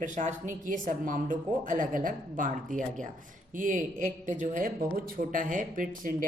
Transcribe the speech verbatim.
प्रशासनिक ये सब मामलों को अलग अलग बांट दिया गया। ये एक्ट जो है बहुत छोटा है, पिट्स इंडिया